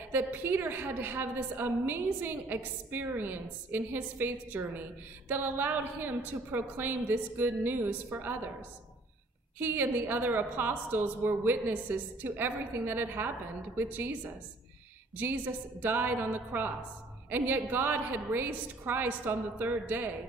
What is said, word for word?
that Peter had to have this amazing experience in his faith journey that allowed him to proclaim this good news for others. He and the other apostles were witnesses to everything that had happened with Jesus. Jesus died on the cross, and yet God had raised Christ on the third day.